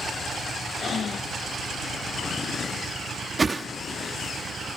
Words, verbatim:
(no speech)